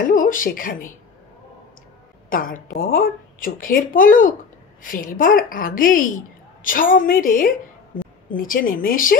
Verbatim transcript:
গেল সেখানে। তারপর চোখের পলক ফেলবার আগেই ছ মেরে নিচে নেমে এসে